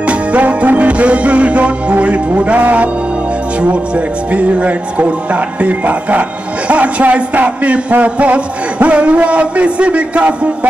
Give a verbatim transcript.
Don't to the devil, don't know it would happen. Jokes experience could not be forgot. I try stop me purpose. Well, what me see me coffin.